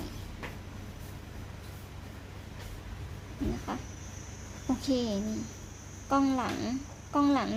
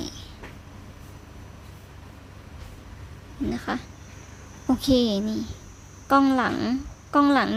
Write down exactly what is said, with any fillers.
นะคะโอเคนี่กล้องหลังกล้องหลัง